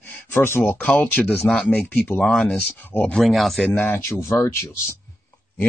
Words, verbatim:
First of all, culture does not make people honest or bring out their natural virtues. You